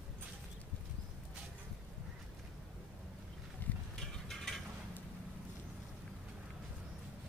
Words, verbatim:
(no speech)